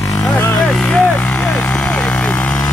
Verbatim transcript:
Yes, yes, yes, yes.